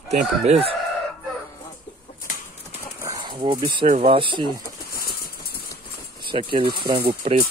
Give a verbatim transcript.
Tempo mesmo. Vou observar se, se aquele frango preto